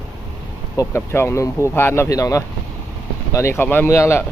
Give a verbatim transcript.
พบกับช่องนุ่มภูพานเนาะพี่น้องเนาะตอนนี้เขามาเมืองแล้ว